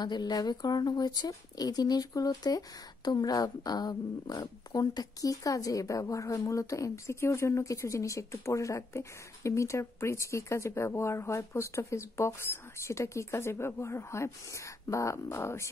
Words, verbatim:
আমাদের ল্যাবে করানো হয়েছে। এই জিনিসগুলোতে তোমরা কোনটা কি কাজে ব্যবহার হয়, মূলত এমসিকিউর জন্য কিছু জিনিস একটু পড়ে রাখবে, যে মিটার ব্রিজ কি কাজে ব্যবহার হয়, পোস্ট অফিস বক্স সেটা কি কাজে ব্যবহার হয়, বা